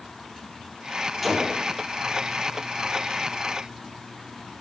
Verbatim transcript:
(no speech)